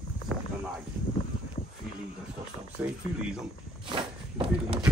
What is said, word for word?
Like a nice feeling, dat is toch steeds feeling.